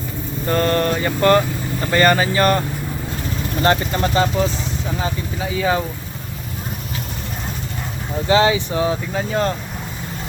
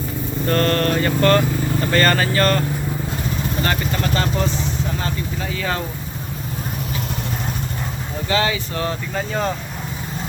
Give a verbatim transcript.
So yan po, tabayanan nyo, malapit na matapos ang ating pinaihaw. Oh guys, so tingnan nyo,